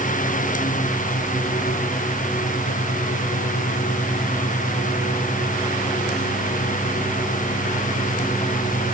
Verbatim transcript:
(no speech)